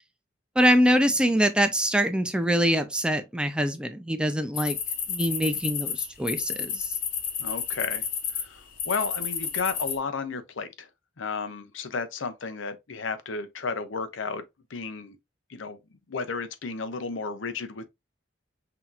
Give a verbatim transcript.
But I'm noticing that that's starting to really upset my husband. He doesn't like me making those choices. Okay. Well, I mean, you've got a lot on your plate. Um, so that's something that you have to try to work out being, you know, whether it's being a little more rigid with